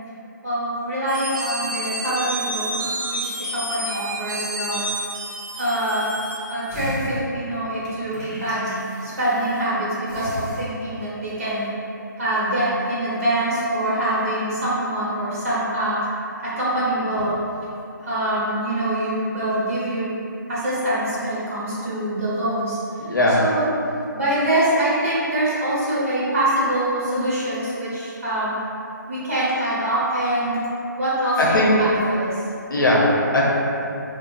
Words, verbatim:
well, relying on the salary loans which the company offers, you know, uh, uh, turn Filipino into a bad spending habits because of thinking that they can uh, get in advance, or having someone or some uh, a company will um, you know you will give you assistance when it comes to the loans. Yeah. So by this, I think there's also a possible solutions which um, we can adopt. And what else I do you think, add for this? yeah, I